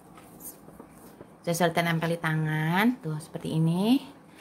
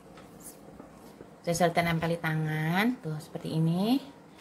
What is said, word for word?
Saya sudah tempel di tangan tuh seperti ini.